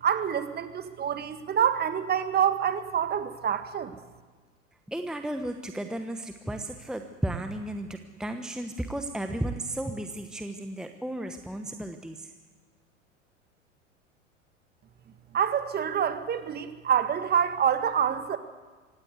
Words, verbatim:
and listening to stories without any kind of any sort of distractions. In adulthood, togetherness requires effort, planning, and intentions because everyone is so busy chasing their own responsibilities. As a children, we believed adults had all the answers.